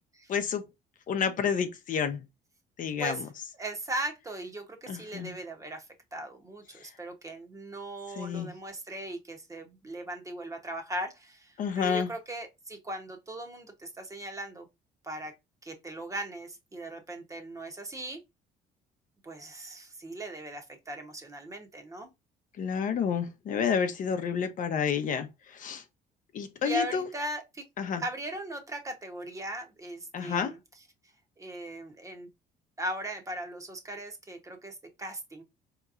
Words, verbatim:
Fue su una predicción, Pues, digamos. exacto, y yo creo que sí le Ajá. debe de haber afectado mucho. Espero que no lo Sí. demuestre y que se levante y vuelva a trabajar, pero yo Ajá. creo que si cuando todo mundo te está señalando para que te lo ganes y de repente no es así, pues sí le debe de afectar emocionalmente, ¿no? Claro, debe de haber sido horrible para ella. Y Y oye, tú ahorita fi ajá, abrieron otra categoría, este, ajá, eh, en ahora para los Óscares que creo que es de casting.